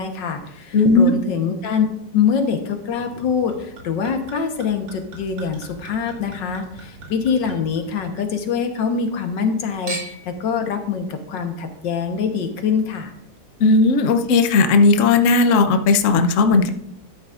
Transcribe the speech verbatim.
ใช่ค่ะรวมถึงการเมื่อเด็กเขากล้าพูดหรือว่ากล้าแสดงจุดยืนอย่างสุภาพนะคะวิธีเหล่านี้ค่ะก็จะช่วยให้เขามีความมั่นใจและก็รับมือกับความขัดแย้งได้ดีขึ้นค่ะอืมโอเคค่ะอันนี้ก็น่าลองเอาไปสอนเขาเหมือนกัน